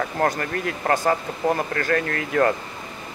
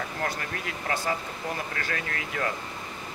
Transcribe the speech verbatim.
Как можно видеть, просадка по напряжению идет.